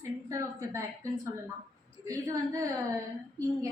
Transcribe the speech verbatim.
Centre of the பேக்குன்னு சொல்லலாம். இது வந்து இங்கே